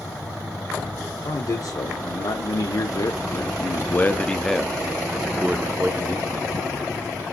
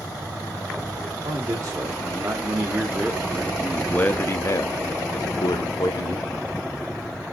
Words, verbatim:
I guess so. Not many years left. I'm glad that he had. Good way to do it.